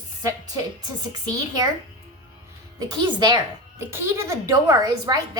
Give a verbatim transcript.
to, to succeed here? The key's there. The key to the door is right